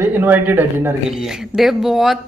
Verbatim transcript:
Invited है dinner के लिए। देव बहुत